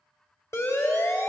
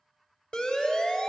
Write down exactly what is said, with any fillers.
(no speech)